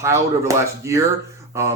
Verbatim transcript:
piled over the last year. Um,